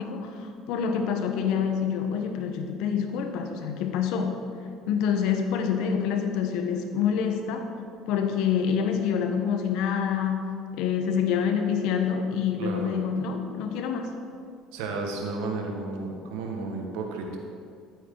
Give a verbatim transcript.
por lo que pasó aquella vez. Y yo, oye, pero yo te pedí disculpas, o sea, ¿qué pasó? Entonces, por eso te digo que la situación es molesta, porque ella me siguió hablando como si nada, eh, se seguía beneficiando y luego me dijo, Claro. no, no quiero más. O sea, es una manera como, como muy hipócrita.